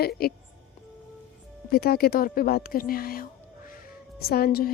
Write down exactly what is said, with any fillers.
एक पिता के तौर पे बात करने आया हूँ। सान जो है